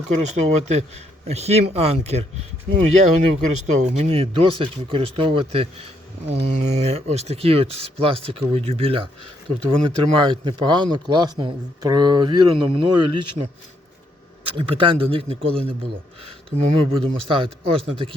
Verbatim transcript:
Використовувати хіманкер. Ну, я його не використовую. Мені досить використовувати ось такі от пластикові дюбеля. Тобто вони тримають непогано, класно, провірено мною лічно. І питань до них ніколи не було. Тому ми будемо ставити ось на такі